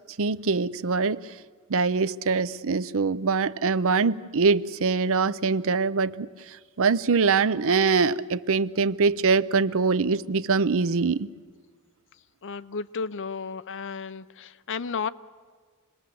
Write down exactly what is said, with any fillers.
Three cakes were digesters, so burn, uh, burnt its uh, raw center. But once you learn uh, a pen- temperature control, it's become easy. Uh, good to know. And I'm not